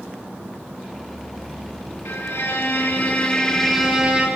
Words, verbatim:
(no speech)